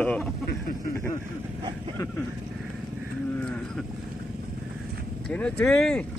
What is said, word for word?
Kena cuy.